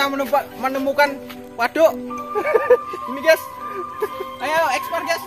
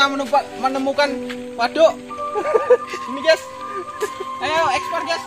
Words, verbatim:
menemukan waduk. Ini guys. Ayo ekspor guys.